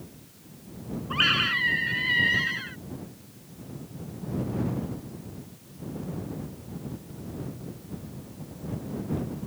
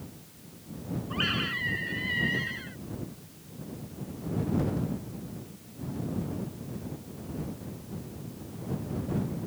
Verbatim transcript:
(no speech)